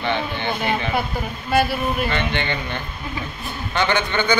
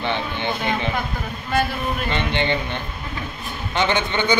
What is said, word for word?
मैं जरूर हाँ,